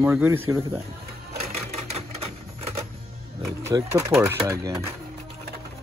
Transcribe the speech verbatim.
More goodies here, look at that. They took the Porsche again.